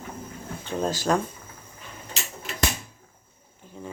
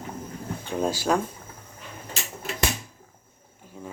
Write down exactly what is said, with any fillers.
চলে আসলাম এখানে